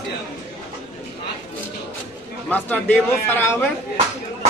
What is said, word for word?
মাছটা ডিমও ছাড়া হবে।